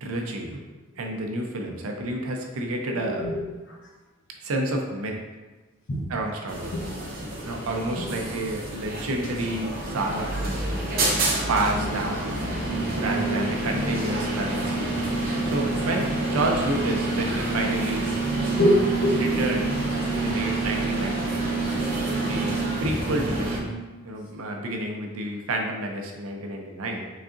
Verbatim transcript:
trilogy and the new films, I believe it has created a sense of myth around Star Wars. You know, almost like a legendary saga passed down rather than a continuous legacy. So when George Lucas, when he finally returned in the nineteen nineties, the prequel, you know, uh, beginning with the Phantom Menace in nineteen ninety-nine,